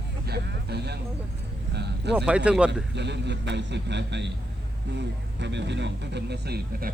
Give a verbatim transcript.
ว่าไฟทั้งรถอย่าเล่นเงินใบสืบหายไปดูพ่อแม่พี่น้องทุกคนมาสืบนะครับ